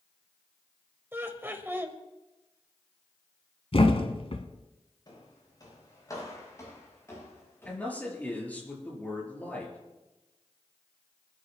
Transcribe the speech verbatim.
And thus it is with the word light.